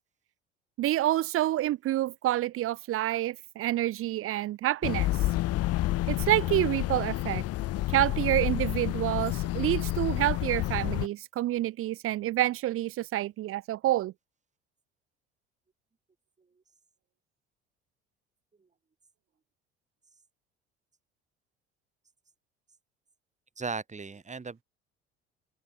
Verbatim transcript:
They also improve quality of life, energy, and happiness. It's like a ripple effect. Healthier individuals leads to healthier families, communities, and eventually society as a whole. Exactly. And the